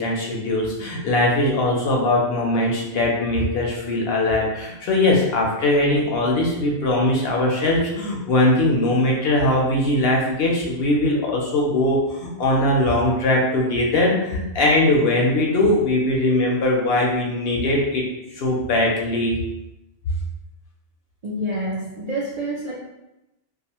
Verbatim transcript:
and schedules. Life is also about moments that make us feel alive. So, yes, after hearing all this, we promise ourselves one thing: no matter how busy life gets, we will also go on a long drive together. And when we do, we will remember why we needed it so badly. Yes, this feels like